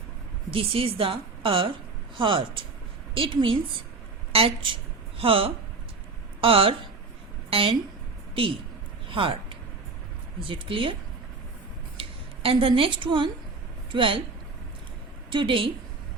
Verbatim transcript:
This is the R heart. It means H, H, R and T, heart. Is it clear? And the next one, twelve. Today